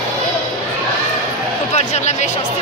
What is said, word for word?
Faut pas dire de la méchanceté.